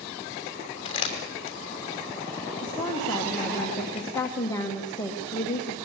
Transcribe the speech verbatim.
The storm siren alarm system is crashing down with stakes to reduce its